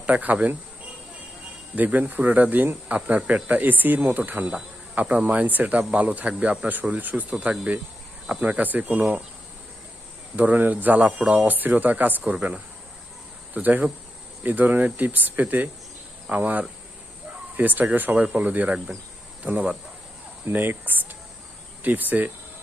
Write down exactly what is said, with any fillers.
টা খাবেন, দেখবেন পুরোটা দিন আপনার পেটটা এসির মতো ঠান্ডা, আপনার মাইন্ড সেট আপ ভালো থাকবে, আপনার শরীর সুস্থ থাকবে, আপনার কাছে কোনো ধরনের জ্বালা পোড়া অস্থিরতা কাজ করবে না। তো যাই হোক, এই ধরনের টিপস পেতে আমার পেজটাকে সবাই ফলো দিয়ে রাখবেন। ধন্যবাদ। নেক্সট টিপসে